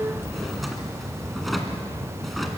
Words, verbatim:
(no speech)